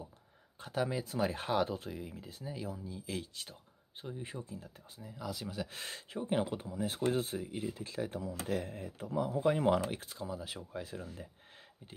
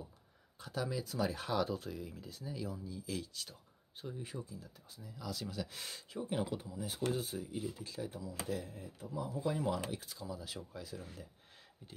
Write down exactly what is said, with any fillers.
固め、つまりハードという意味ですね。よんじゅうにエイチ と。そういう表記になってますね。あ、すいません。表記のこともね、少しずつ入れていきたいと思うんで、えっと、まあ、他にもあの、いくつかまだ紹介するんで、見て